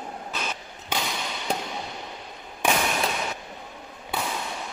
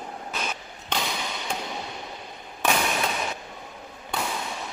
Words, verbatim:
(no speech)